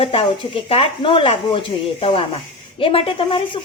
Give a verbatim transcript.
બતાવું છું કે કાટ ન લાગવો જોઈએ તવામાં. એ માટે તમારે શું